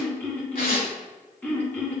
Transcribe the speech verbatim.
(no speech)